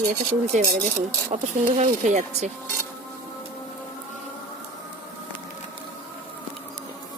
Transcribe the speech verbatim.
এটা তুলছে এবারে, দেখুন কত সুন্দরভাবে উঠে যাচ্ছে।